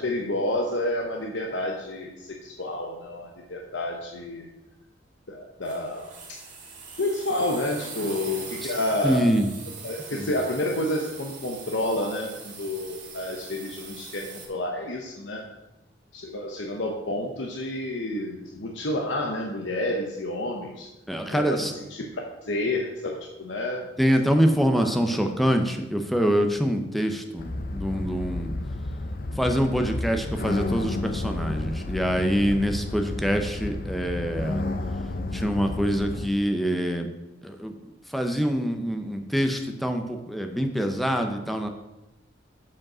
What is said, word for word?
perigosa é uma liberdade sexual, né? Uma liberdade da, da... sexual, né? Tipo, fica... Hum. A primeira coisa é quando controla, né? Quando as religiões querem controlar, é isso, né? Chegando ao ponto de mutilar, né? Mulheres e homens. É, cara, sentir prazer, sabe? Tipo, né? Tem até uma informação chocante. Eu, eu, eu tinha um texto de um... De um fazer um podcast que eu fazia todos os personagens. E aí, nesse podcast, é, tinha uma coisa que... É, eu fazia um, um, um texto e tal, um pouco, é, bem pesado e tal, na,